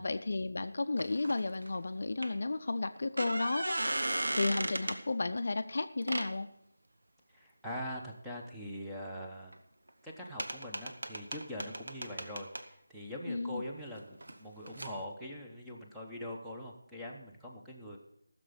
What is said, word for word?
Vậy thì bạn có nghĩ bao giờ bạn ngồi bạn nghĩ rằng là nếu mà không gặp cái cô đó đó, thì hành trình học của bạn có thể đã khác như thế nào hông? À, thật ra thì, ờ, cái cách học của mình á, thì trước giờ nó cũng như vậy rồi. Thì giống như là cô Ừm. giống như là một người ủng hộ, kiểu, giống như ví dụ mình coi video cô, đúng hông? Cái giống mình có một cái người